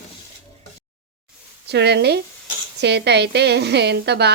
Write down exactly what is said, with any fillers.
చూడండి చేత అయితే ఎంత బాగా